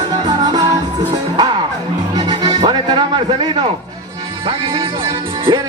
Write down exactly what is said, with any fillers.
Ah, ¿dónde estará Marcelino? Viene